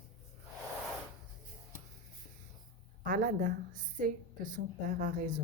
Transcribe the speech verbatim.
Aladin sait que son père a raison.